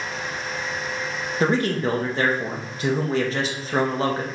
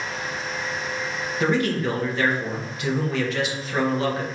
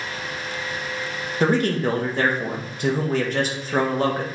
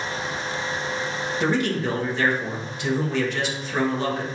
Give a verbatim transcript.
The rigging builder, therefore, to whom we have just thrown a loco